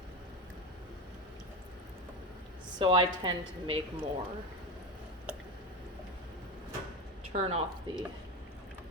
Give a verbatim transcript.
So I tend to make more. Turn off the